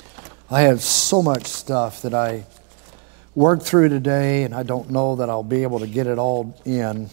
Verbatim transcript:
I have so much stuff that I worked through today, and I don't know that I'll be able to get it all in.